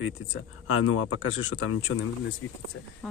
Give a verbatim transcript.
світиться. А ну, а покажи, що там нічого не, не світиться.